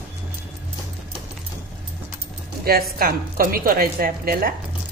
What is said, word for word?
Gas काम कमी करायचा आहे आपल्याला.